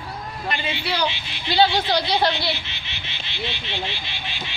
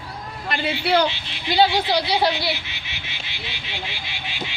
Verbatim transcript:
कर देती हो बिना कुछ सोचे समझे।